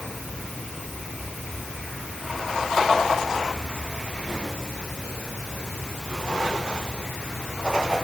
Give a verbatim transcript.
(no speech)